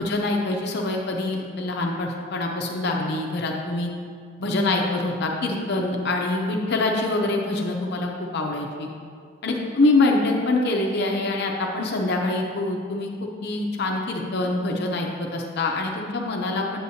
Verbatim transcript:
भजन ऐकायची सवय कधी लहानपणापासून लागली? घरात तुम्ही भजन ऐकत होता, कीर्तन आणि विठ्ठलाची वगैरे भजनं तुम्हाला खूप आवडायची आणि ती तुम्ही मेंटेन पण केलेली आहे आणि आता पण संध्याकाळी तू तुम्ही खूप ती छान कीर्तन, भजन ऐकत असता आणि तुमच्या मनाला पण